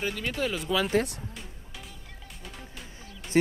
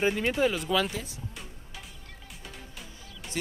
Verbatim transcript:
rendimiento de los guantes